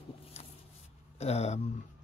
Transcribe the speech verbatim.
um,